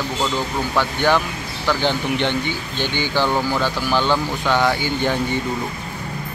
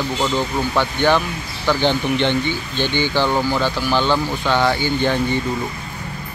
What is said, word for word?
Buka dua puluh empat jam tergantung janji. Jadi kalau mau datang malam usahain janji dulu.